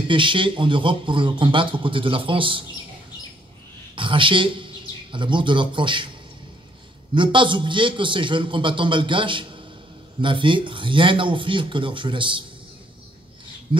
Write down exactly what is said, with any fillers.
dépêché en Europe pour combattre aux côtés de la France, arrachés à l'amour de leurs proches. Ne pas oublier que ces jeunes combattants malgaches n'avaient rien à offrir que leur jeunesse.